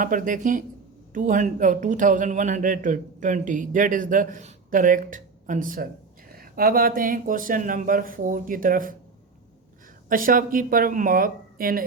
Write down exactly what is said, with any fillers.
यहाँ पर देखें two hundred two thousand one hundred twenty, that is the correct answer. अब आते हैं क्वेश्चन नंबर फोर की तरफ। A shopkeeper mock in